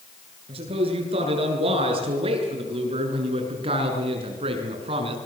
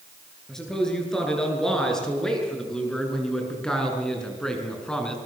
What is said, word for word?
I suppose you thought it unwise to wait for the bluebird when you had beguiled me into breaking a promise.